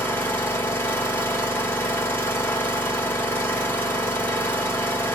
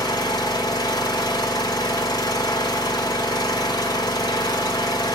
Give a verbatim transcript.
(no speech)